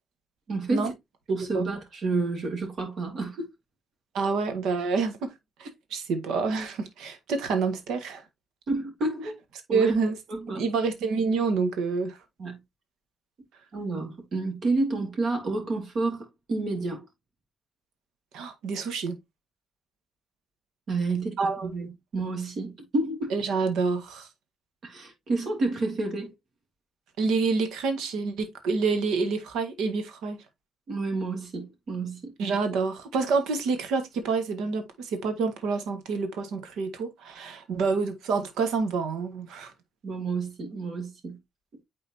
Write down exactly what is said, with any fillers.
En fait, Non? pour se Pourquoi? battre, je je je crois pas. Ah ouais, bah, je sais pas. Peut-être un hamster? Parce que Ouais, s pourquoi pas. il va rester mignon donc heu, Ouais. Alors, mmh, quel est ton plat réconfort immédiat? des sushis. La vérité, c'est Ah pareil. Moi aussi. ouais, j'adore. Quels sont tes préférés? Les les crunchs les q les les les fry, ebi fry. Ouais, moi aussi, moi aussi. J'adore. Parce qu'en plus les crus à ce qui paraît c'est bien bien p c'est pas bien pour la santé, le poisson cru et tout. Bah, oui, donc ça en tout cas ça me va, hein. Bah, moi aussi, moi aussi.